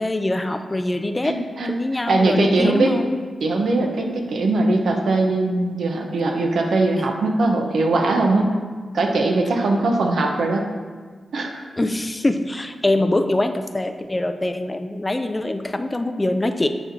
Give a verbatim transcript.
vừa học rồi vừa đi date chung với nhau. À, nhiều khi chị không biết, chị không biết là cái cái kiểu mà đi cà phê vừa học vừa học vừa cà phê vừa học nó có hiệu quả không á? Cỡ chị thì chắc không có phần học rồi đó. Em mà bước vô quán cà phê, cái điều đầu tiên là em lấy ly nước em cắm cái ống hút vô em nói chuyện.